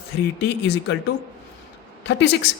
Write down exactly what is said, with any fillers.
three T is equal to thirty six